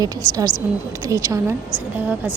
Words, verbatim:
latest stars one four three channel సరదాగా